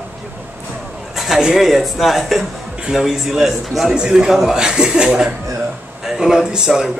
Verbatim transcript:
I hear you. It's not. It's no easy list. Not easy to come by. Yeah. I don't know if these southern